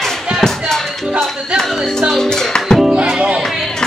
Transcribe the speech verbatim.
Because the devil is so busy.